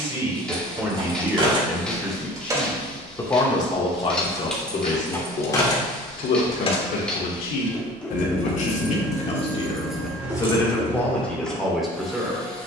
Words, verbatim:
C is pointing here, and here's the cheap. The farmers all apply themselves to the basic form. Tulip becomes critically cheap, and then which becomes dear, so that inequality is always preserved.